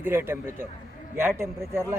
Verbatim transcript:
Degree आहे temperature. या टेम्परेचरला